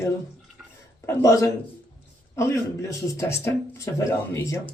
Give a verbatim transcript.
Ben bazen alıyorum biliyorsunuz tersten. Bu sefer almayacağım.